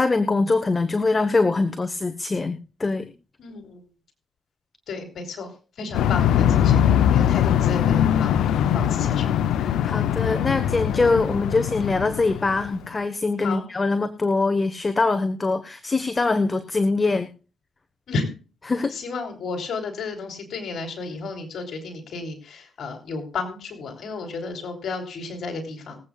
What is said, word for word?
那边工作可能就会浪费我很多时间。对。嗯，对，没错，非常棒，你的精神，你的态度真的很棒，保持下去。好的，那今天就我们就先聊到这里吧。很开心跟你好，聊了那么多，也学到了很多，吸取到了很多经验。希望我说的这些东西对你来说，以后你做决定你可以呃有帮助啊，因为我觉得说不要局限在一个地方。